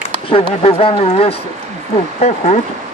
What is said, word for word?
Przewidywany jest pochód